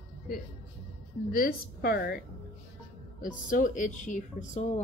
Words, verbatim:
This part was so itchy for so long.